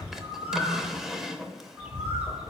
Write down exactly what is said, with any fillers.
(no speech)